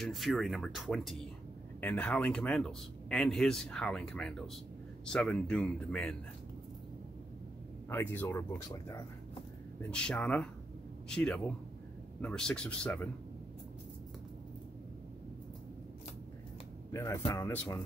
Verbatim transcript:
Fury number twenty, and the Howling Commandos, and his Howling Commandos, Seven Doomed Men. I like these older books like that. Then Shanna, She-Devil, number six of seven. Then I found this one,